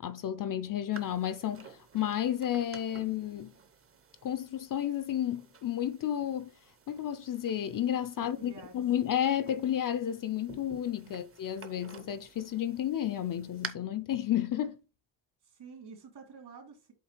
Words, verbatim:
absolutamente regional, mas são mais é, construções, assim, muito, como é que eu posso dizer, engraçadas, muito, é, peculiares, assim, muito únicas, e às vezes é difícil de entender, realmente, às vezes eu não entendo. Sim, isso está atrelado